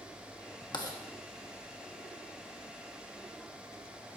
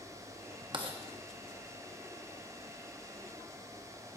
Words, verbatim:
(no speech)